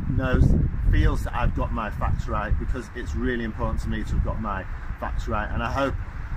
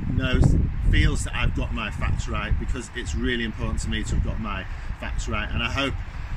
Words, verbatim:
knows, feels that I've got my facts right, because it's really important to me to have got my facts right. And I hope